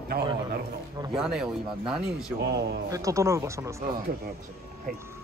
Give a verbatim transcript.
ああ、なるほど。屋根を今何にしようか。え、整う場所なんですか？整う場所。はい。